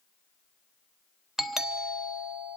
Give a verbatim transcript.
(no speech)